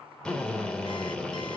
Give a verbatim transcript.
(no speech)